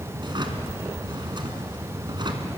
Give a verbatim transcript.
(no speech)